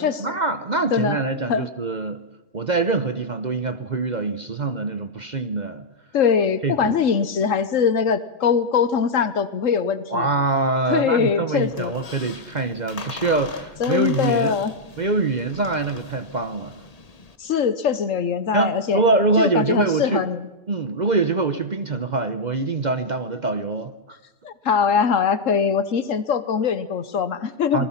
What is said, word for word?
确实，那那简单真的。来讲就是我在任何地方都应该不会遇到饮食上的那种不适应的对，不管是 case。饮食还是那个沟沟通上都不会有问题。哇，那你对，这么一讲，确实，我可得去看一下，不需要没有真语言的没有语言障碍，那个太棒了。是确实没有语言障碍，行，而且如果如果就感觉很有机会我去，适合你。嗯，如果有机会我去槟城的话，我一定找你当我的导游哦。好呀，好呀，可以，我提前做攻略，你跟我说嘛。好。